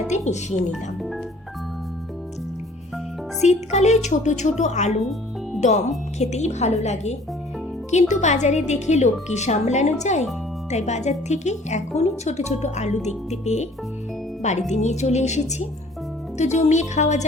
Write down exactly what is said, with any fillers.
সাথে মিশিয়ে নিলাম। শীতকালে ছোট ছোট আলু দম খেতেই ভালো লাগে, কিন্তু বাজারে দেখে লোভ কি সামলানো যায়? তাই বাজার থেকে এখনই ছোট ছোট আলু দেখতে পেয়ে বাড়িতে নিয়ে চলে এসেছি। তো জমিয়ে খাওয়া